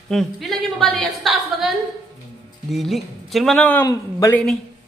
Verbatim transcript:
Hmm. Di lagi mo bali yan sa taas bagan? Dili. Sino man ang bali ni?